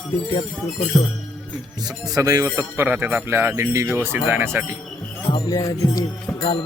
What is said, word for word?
Duty आपण करतो. सदैव तत्पर राहतात आपल्या दिंडी व्यवस्थित जाण्यासाठी. आपल्या दिंडी